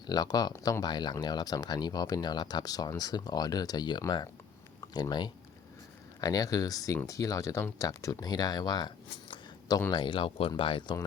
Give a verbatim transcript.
แล้วก็ต้องบายหลังแนวรับสำคัญนี้เพราะเป็นแนวรับทับซ้อนซึ่งออเดอร์จะเยอะมากเห็นไหมอันนี้คือสิ่งที่เราจะต้องจับจุดให้ได้ว่าตรงไหนเราควรบายตรง